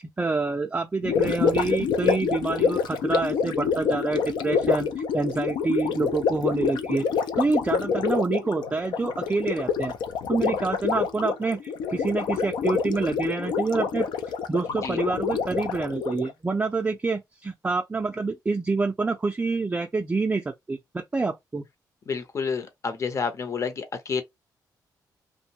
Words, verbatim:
अ, आप ये देख रहे होंगे कि कई बीमारियों का खतरा ऐसे बढ़ता जा रहा है, डिप्रेशन, एंग्ज़ायटी लोगों को होने लगी है। तो ये ज़्यादातर ना उन्हीं को होता है जो अकेले रहते हैं। तो मेरे ख़्याल से ना आपको ना अपने किसी न किसी एक्टिविटी में लगे रहना चाहिए और अपने दोस्तों, परिवारों के करीब रहना चाहिए। वरना तो देखिए आप ना मतलब इस जीवन को ना खुशी रह के जी नहीं सकते। लगता है आपको? बिल्कुल, अब जैसे आपने बोला कि अकेले